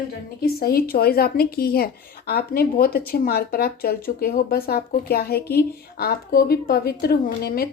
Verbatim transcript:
Journey की सही choice आपने की है, आपने बहुत अच्छे मार्ग पर आप चल चुके हो। बस आपको क्या है कि आपको भी पवित्र होने में